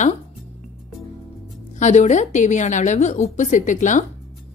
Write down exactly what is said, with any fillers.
அதோட தேவையான அளவு உப்பு சேர்த்துக்கலாம்.